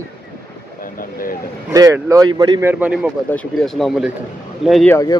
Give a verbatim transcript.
डेढ़ लो जी, बड़ी मेहरबानी मोहब्बत, शुक्रिया, अस्सलाम वालेकुम। नहीं जी आ गया।